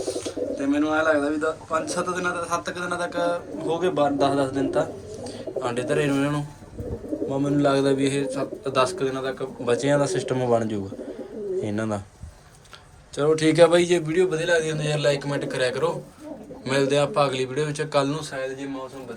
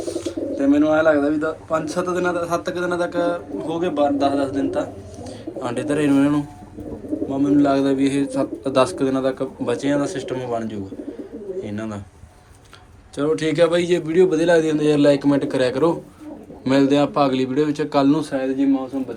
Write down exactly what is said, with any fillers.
ਤੇ ਮੈਨੂੰ ਐ ਲੱਗਦਾ ਵੀ ਪੰਜ ਸੱਤ ਦਿਨਾਂ ਦਾ ਸੱਤ ਕੁ ਦਿਨਾਂ ਤੱਕ ਹੋ ਗਏ ਬਾਅਦ ਦਸ ਦਸ ਦਿਨ ਤਾਂ ਆਂਡੇ ਧਰੇ ਨੂੰ ਇਹਨਾਂ ਨੂੰ। ਮੈਂ ਮੈਨੂੰ ਲੱਗਦਾ ਵੀ ਇਹ ਸੱਤ ਦਸ ਕੁ ਦਿਨਾਂ ਤੱਕ ਬੱਚਿਆਂ ਦਾ ਸਿਸਟਮ ਬਣ ਜਾਊਗਾ ਇਹਨਾਂ ਦਾ। ਚਲੋ ਠੀਕ ਹੈ ਬਾਈ, ਜੇ ਵੀਡੀਓ ਵਧੀਆ ਲੱਗਦੀ ਹੁੰਦੀ ਯਾਰ ਲਾਈਕ ਕਮੈਂਟ ਕਰਿਆ ਕਰੋ। ਮਿਲਦੇ ਆਪਾਂ ਅਗਲੀ ਵੀਡੀਓ ਵਿੱਚ ਕੱਲ੍ਹ ਨੂੰ, ਸ਼ਾਇਦ ਜੀ ਮੌਸਮ